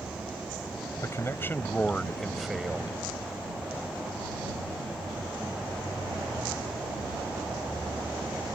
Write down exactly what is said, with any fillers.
The connection roared and failed.